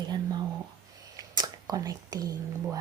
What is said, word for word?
kan mau connecting buat